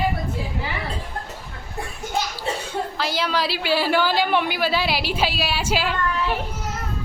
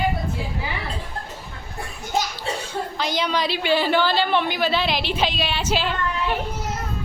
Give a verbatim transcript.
અહીંયા મારી બહેનો અને મમ્મી બધા રેડી થઈ ગયા છે.